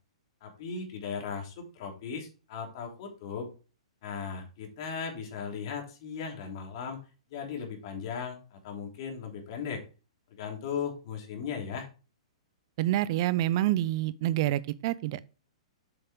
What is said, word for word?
Tapi di daerah subtropis atau kutub, nah kita bisa lihat siang dan malam jadi lebih panjang atau mungkin lebih pendek, tergantung musimnya ya. Benar ya, memang di negara kita tidak